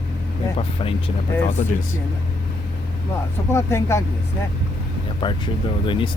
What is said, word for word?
bem é, para frente, né, por é, causa disso. Né? Bom, só com a Tenkangi, né? E a partir do, do início